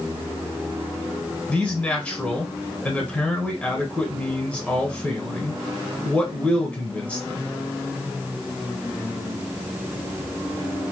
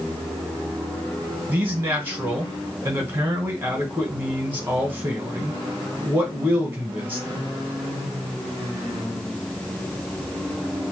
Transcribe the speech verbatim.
These natural and apparently adequate means all failing, what will convince them?